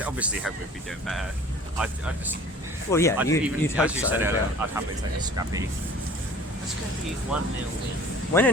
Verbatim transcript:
Obviously, hope we'd be doing better. I, I just. Well, yeah, I'd you, even, you'd as hope you so, said earlier, yeah. I'd happily take a scrappy, a scrappy one nil win. When